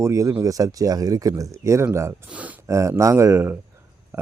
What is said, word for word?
கூறியது மிக சர்ச்சையாக இருக்கின்றது. ஏனென்றால் நாங்கள்